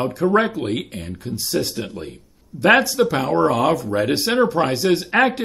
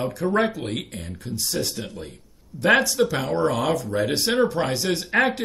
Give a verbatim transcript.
out correctly and consistently. That's the power of Redis Enterprise's Active